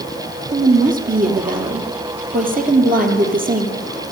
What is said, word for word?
Someone must be in the valley, for I second blind with the same.